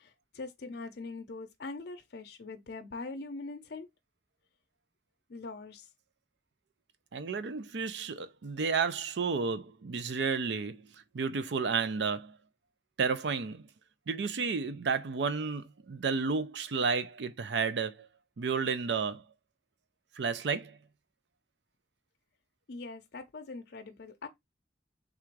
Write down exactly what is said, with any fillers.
Just imagining those anglerfish with their bioluminescent lures. Angler fish, uh, they are so bizarrely beautiful and uh, terrifying. Did you see that one that looks like it had uh, built in the flashlight? Yes, that was incredible.